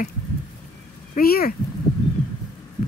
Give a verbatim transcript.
Right here.